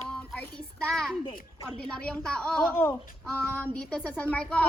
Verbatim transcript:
Um, artista. Hindi. Ordinaryong tao. Oo. Um, dito sa San Marcos.